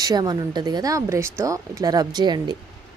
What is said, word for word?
అని ఉంటుంది కదా, ఆ బ్రష్తో ఇట్లా రబ్ చేయండి.